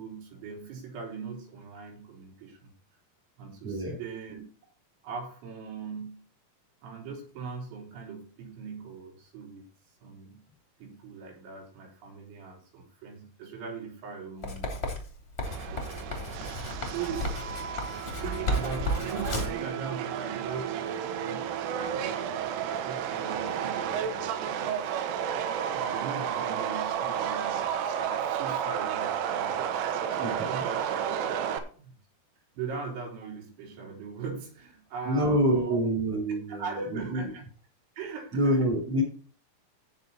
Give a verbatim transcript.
to them physically, not online communication, and to see Yeah. them, have fun, and just plan some kind of picnic or so with some people like that, my family and some friends, especially the far away ones. So thinking about it now, I think I don't have a lot to contribute to this conversation. I believe the conversation is so far away from that. Though that, that's not really special though, but No, um no, no, no, I don't no, know. no, no. The,